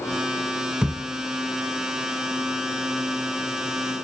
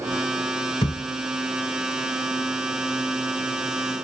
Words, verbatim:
(no speech)